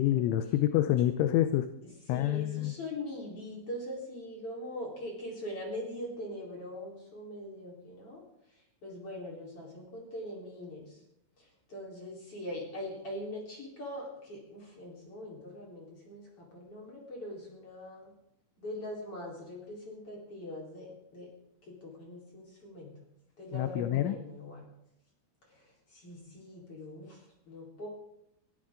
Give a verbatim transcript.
Y los típicos sonidos esos. Sí, esos Ah, soniditos así como que, que suena medio tenebroso, medio que no. Pues bueno, los hacen con teremines. Entonces, sí, hay, hay, hay una chica que, uf, en ese momento realmente se me escapa el nombre, pero es una de las más representativas de, de que tocan este instrumento. Te la una pionera. recomiendo, bueno. Sí, sí, pero uf, no puedo